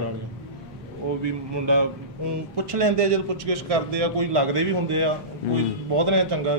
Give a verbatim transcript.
ਉਹ ਵੀ ਮੁੰਡਾ ਪੁੱਛ ਲੈਂਦੇ ਆ, ਜਦੋਂ ਪੁੱਛਗਿੱਛ ਕਰਦੇ ਆ ਕੋਈ ਲੱਗਦੇ ਵੀ ਹੁੰਦੇ ਆ, ਕੋਈ ਬਹੁਤ ਨੇ ਚੰਗਾ